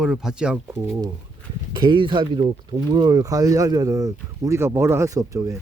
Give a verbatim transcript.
를 받지 않고 개인 사비로 동물원을 가려면은 우리가 뭐라 할 수 없죠. 왜?